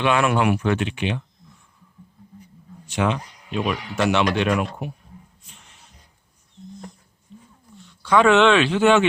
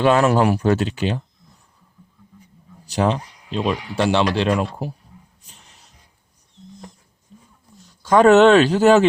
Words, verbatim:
제가 하는 거 한번 보여드릴게요. 자, 요걸 일단 나무 내려놓고 칼을 휴대하기